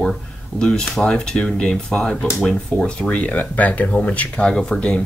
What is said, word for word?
lose five two in Game five, but win four three back at home in Chicago for Game